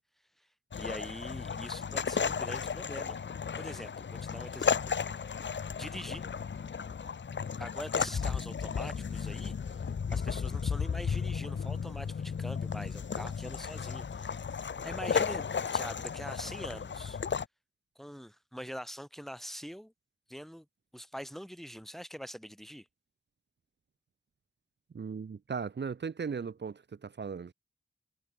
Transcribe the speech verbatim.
E aí, isso pode ser um grande problema. Por exemplo, vou te dar um outro exemplo. Dirigir. Agora com esses carros automáticos aí, as pessoas não precisam nem mais dirigir, não foi automático de câmbio mais, é um carro que anda sozinho. Aí imagina, Thiago, daqui a cem anos, com uma geração que nasceu vendo os pais não dirigindo. Você acha que ele vai saber dirigir? Hum, tá, não, eu tô entendendo o ponto que tu tá falando.